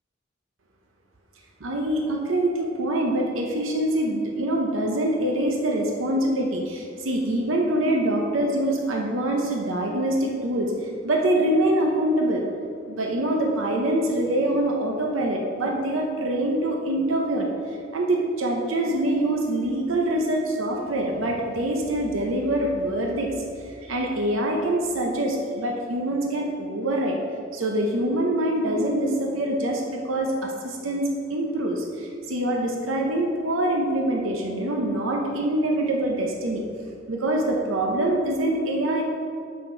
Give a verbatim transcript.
I agree with your point, but efficiency, you know, doesn't erase the responsibility. See, even today, doctors use advanced diagnostic tools, but they remain accountable. But you know, the pilots rely on autopilot, but they are trained to intervene. And the judges may use legal research software, but they still deliver verdicts. And A I can suggest, but humans can override. So the human mind doesn't disappear just because assistance improves. See, you are describing poor implementation, you know, not inevitable destiny. Because the problem isn't A I